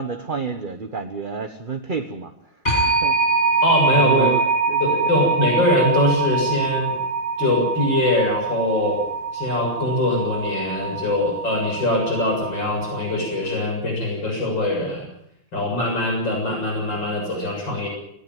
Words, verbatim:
的创业者就感觉十分佩服嘛。哦，没有没有，就每个人都是先就毕业，然后先要工作很多年，就呃你需要知道怎么样从一个学生变成一个社会人，然后慢慢的、慢慢的、慢慢的走向创业。